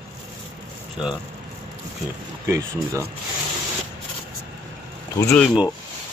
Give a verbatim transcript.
자, 이렇게 묶여 있습니다. 도저히 뭐